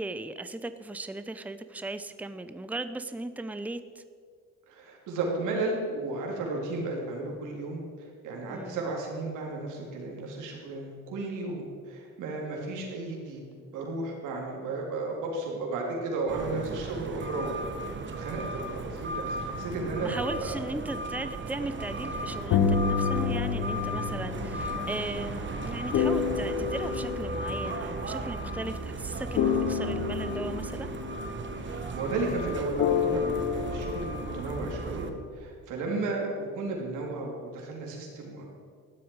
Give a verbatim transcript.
يأستك وفشّلتك خلّتك مش عايز تكمّل، مجرّد بس إن أنت ملّيت؟ بالضبط، ملل وعارفة الروتين بقى اللي باعمله كل يوم، يعني قعدت إمم. سبع سنين باعمل نفس الكلام، نفس الشغلانة كل يوم، ما ما فيش أي جديد، باروح باعمل ب ب بابصم بعد كده وأقوم عامل نفس الشغل وأقوم مروّح، فاتخنقت بقى، فهمتِ قصدي؟ حسيت إن ما أنا حاولتش إن أنت تعد تعمل تعديل في شغلانتك نفسها يعني، إن أنت مثلًا آآ، يعني تحاول ت تديرها بشكل معيّن أو بشكل مختلف تحسسك إنك تكسر الملل دوّة مثلًا؟ ما هو ده اللي كان في الأول بقى قُلت لِك عليه، الشغل كان متنوع شوية، فلمّا وكنا بننوّع ودخلنا system